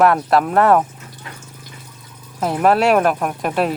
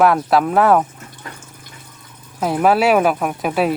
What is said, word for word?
บ้านตำเล่าให้มาเร็วแล้วเขาจะได้